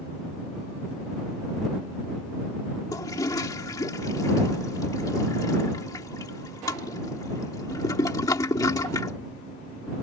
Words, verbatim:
(no speech)